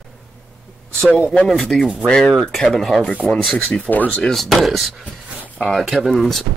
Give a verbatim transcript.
So, one of the rare Kevin Harvick one sixty-fours is this. Uh, Kevin's